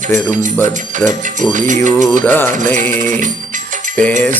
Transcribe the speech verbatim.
பெரும்பற்ற புலியூரானை பேச